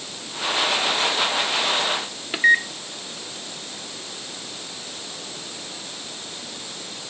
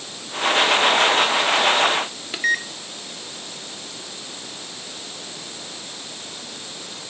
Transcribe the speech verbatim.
(no speech)